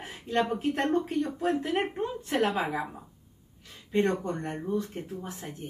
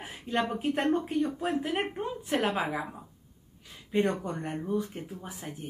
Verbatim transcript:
y la poquita luz que ellos pueden tener, ¡pum!, se la apagamos. Pero con la luz que tú vas a llegar,